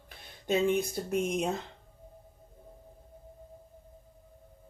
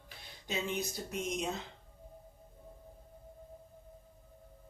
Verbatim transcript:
There needs to be